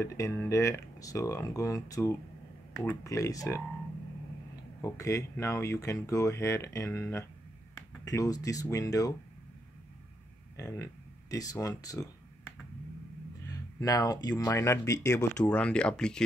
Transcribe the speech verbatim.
it in there, so I'm going to replace it. Okay, now you can go ahead and close this window and this one too. Now you might not be able to run the application